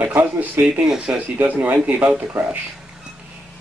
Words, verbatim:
My cousin is sleeping and says he doesn't know anything about the crash.